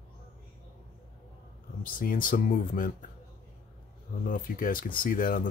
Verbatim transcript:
I'm seeing some movement. I don't know if you guys can see that on the